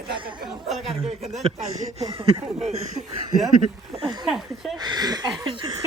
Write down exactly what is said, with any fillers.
ਕਰਕੇ ਵੇਖਣ ਦੇ ਚੱਲ ਜੀ